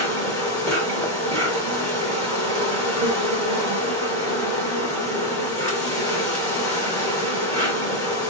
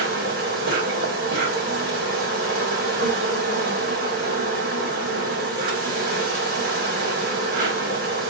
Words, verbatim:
(no speech)